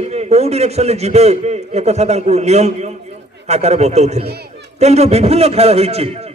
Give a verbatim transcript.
को डायरेक्शन में जीवे एक कथा नियम आकार बतौले तेणु जो विभिन्न खेल होती